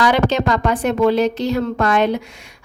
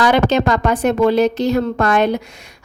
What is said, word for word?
आरव के पापा से बोले कि हम पायल